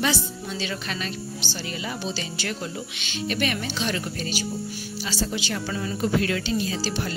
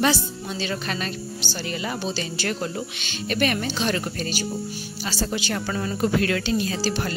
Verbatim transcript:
बस मंदिर खाना सरीगला बहुत एंजॉय कलु एबे हमें घर को फेरी जीवु आशा करछि आपण मानको वीडियोटी निहाती भल